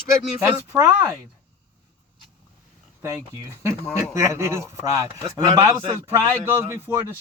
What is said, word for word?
Respect me in front. That's pride. Thank you. No, that no. is pride. That's pride. And the Bible says pride goes before destruction.